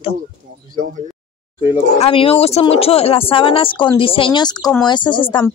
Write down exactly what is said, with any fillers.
A mí me gustan mucho las sábanas con diseños como estos estampados.